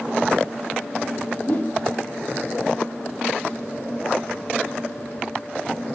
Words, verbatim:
(no speech)